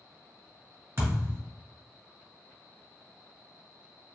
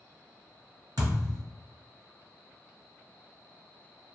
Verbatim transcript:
(no speech)